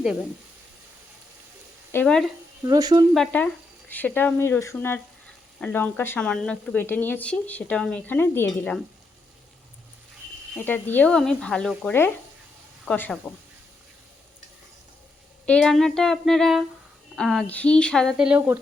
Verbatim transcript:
দেবেন। এবার রসুন বাটা, সেটা আমি রসুন আর লঙ্কা সামান্য একটু বেটে নিয়েছি, সেটাও আমি এখানে দিয়ে দিলাম। এটা দিয়েও আমি ভালো করে কষাবো। এই রান্নাটা আপনারা ঘি সাদা তেলেও করতে